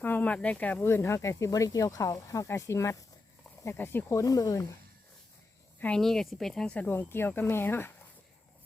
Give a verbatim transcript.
เฮามัดได้กับอื่นเฮากะสิบ่ได้เกี่ยวเขาเฮากะสิมัดแล้วก็สิค้นมืออื่นไฮนี่ก็สิไปทางสะดวกเกี่ยวกับแม่เนาะ